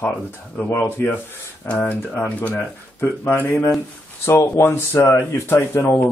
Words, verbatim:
part of the, the world here, and I'm going to put my name in. So once uh, you've typed in all of